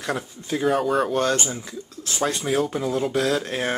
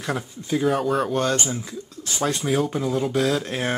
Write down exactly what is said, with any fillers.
kind of figure out where it was and sliced me open a little bit, and